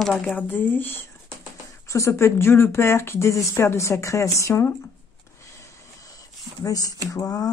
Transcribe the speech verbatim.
On va regarder. Ça, ça peut être Dieu le Père qui désespère de sa création. On va essayer de voir.